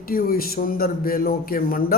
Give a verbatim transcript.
उई सुंदर बेलों के मंडप